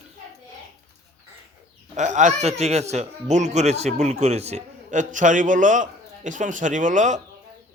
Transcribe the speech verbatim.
আচ্ছা ঠিক আছে, ভুল করেছে ভুল করেছে সরি বলো ইসমাম, সরি বলো।